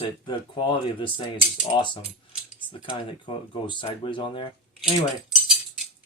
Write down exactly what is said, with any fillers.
that the quality of this thing is just awesome. It's the kind that goes sideways on there. Anyway,